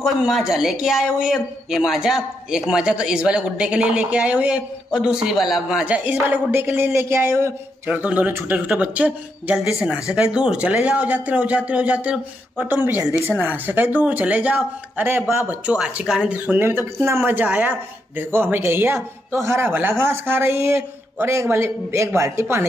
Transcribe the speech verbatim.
कोई माजा लेके आए हुए। ये माजा, एक माजा तो इस वाले गुड्डे के लिए लेके आए हुए और दूसरी वाला माजा इस वाले गुड्डे के लिए लेके आए हुए। चलो तुम दोनों छोटे छोटे बच्चे जल्दी से नहा से कहीं दूर चले जाओ, जाते रहो जाते रहो जाते रहो और तुम भी जल्दी से नहा से कहीं दूर चले जाओ। अरे वाह बच्चों, आज की कहानी सुनने में तो कितना मजा आया। देखो हमें गैया तो हरा भला घास खा रही है और एक वाली एक बाल्टी पानी